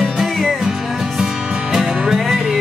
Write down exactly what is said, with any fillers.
(no speech)